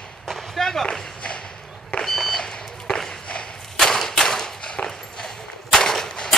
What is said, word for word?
Stand by.